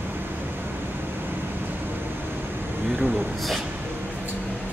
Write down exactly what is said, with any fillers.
유로로스